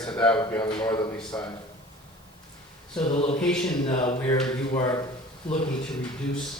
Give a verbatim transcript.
So that would be on the northerly side. So the location uh, where you are looking to reduce